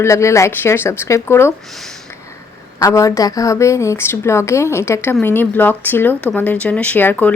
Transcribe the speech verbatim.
লাগলে like share subscribe করো। আবার দেখা হবে নেক্সট ব্লগে। এটা একটা মিনি ব্লগ ছিল, তোমাদের জন্য শেয়ার করলাম।